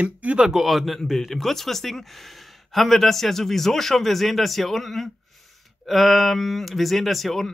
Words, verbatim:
im übergeordneten Bild. Im kurzfristigen haben wir das ja sowieso schon. Wir sehen das hier unten. Ähm, wir sehen das hier unten.